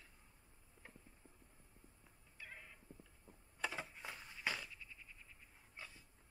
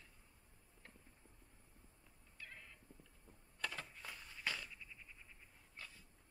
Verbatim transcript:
(no speech)